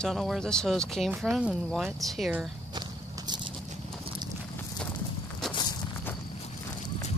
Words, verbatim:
Don't know where this hose came from and why it's here.